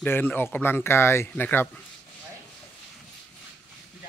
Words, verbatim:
เดินออกกำลังกายนะครับ